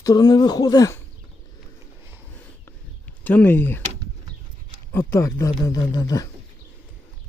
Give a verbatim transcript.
сторони виходить. Тяни її. Отак, да, да, да, да, да.